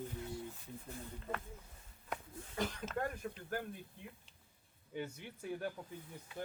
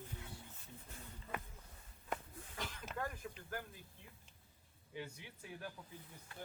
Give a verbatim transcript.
Кажуть, що підземний хід звідси йде по Підністрі.